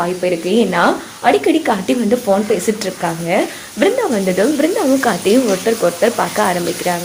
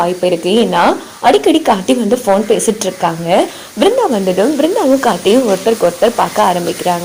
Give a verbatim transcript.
வாய்ப்பு இருக்கு. ஏன்னா அடிக்கடி கார்த்தி வந்து போன் பேசிட்டு இருக்காங்க. பிருந்தா வந்ததும் பிருந்தாவும் கார்த்தியும் ஒருத்தருக்கு ஒருத்தர் பார்க்க ஆரம்பிக்கிறாங்க.